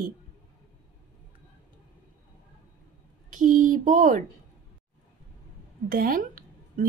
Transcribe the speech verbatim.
keyboard. Then